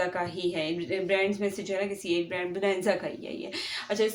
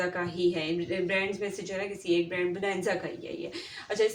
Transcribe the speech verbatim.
का ही है, ब्रांड्स में से जो है ना किसी एक ब्रांड ब्लेंजा का ही है ये। अच्छा